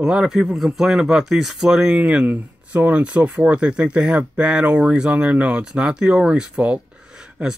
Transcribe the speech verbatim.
A lot of people complain about these flooding and so on and so forth. They think they have bad O-rings on there. No, it's not the O-ring's fault. As